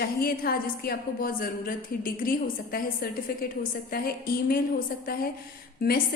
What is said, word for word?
चाहिए था, जिसकी आपको बहुत ज़रूरत थी। डिग्री हो सकता है, सर्टिफिकेट हो सकता है, ईमेल हो सकता है, मैसेज